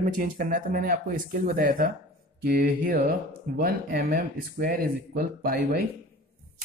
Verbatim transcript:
में चेंज करना है तो मैंने आपको स्केल बताया था कि here one M M square is equal pi by